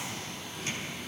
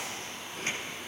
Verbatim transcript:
(no speech)